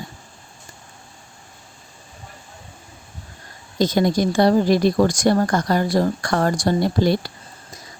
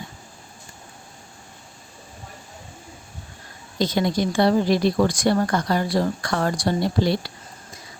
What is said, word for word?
এখানে কিন্তু আমি রেডি করছি আমার কাকার খাওয়ার জন্য প্লেট।